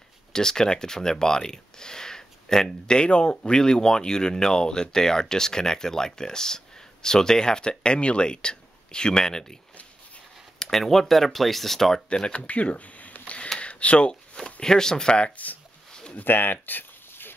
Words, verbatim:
disconnected from their body. And they don't really want you to know that they are disconnected like this. So they have to emulate humanity. And what better place to start than a computer? So here's some facts that